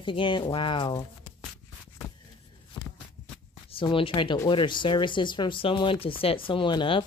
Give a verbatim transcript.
again. Wow. Someone tried to order services from someone to set someone up.